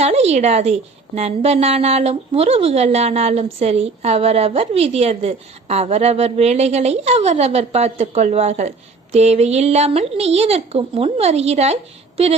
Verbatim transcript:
தலையிடாதே. நண்பனானாலும் உறவுகள் ஆனாலும் சரி, அவரவர் விதியது. அவரவர் வேலைகளை அவரவர் பார்த்து கொள்வார்கள். தேவையில்லாமல் நீ எதற்கும் முன் வருகிறாய்? பிறகு